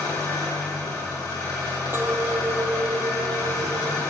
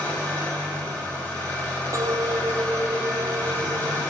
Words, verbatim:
(no speech)